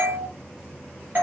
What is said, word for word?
(no speech)